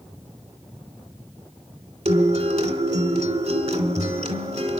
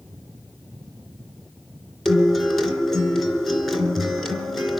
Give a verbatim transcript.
(no speech)